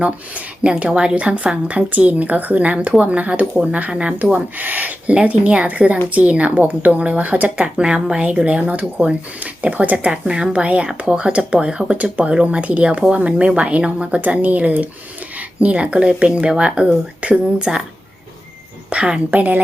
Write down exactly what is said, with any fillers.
เนาะเนื่องจากว่าอยู่ทางฝั่งทางจีนก็คือน้ำท่วมนะคะทุกคนนะคะน้ำท่วมแล้วทีเนี้ยคือทางจีนอ่ะบอกตรงเลยว่าเขาจะกักน้ำไว้อยู่แล้วเนาะทุกคนแต่พอจะกักน้ำไว้อ่ะพอเขาจะปล่อยเขาก็จะปล่อยลงมาทีเดียวเพราะว่ามันไม่ไหวเนาะมันก็จะนี่เลยนี่แหละก็เลยเป็นแบบว่าเออถึงจะผ่านไปใน